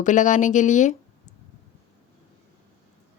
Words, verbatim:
पे लगाने के लिए।